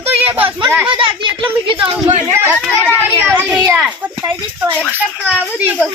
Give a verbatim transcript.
तो ये बस मत मजा आती એટલે મી કીધું મને મજા આવી યાર